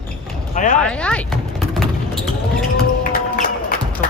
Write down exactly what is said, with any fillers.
早い早い。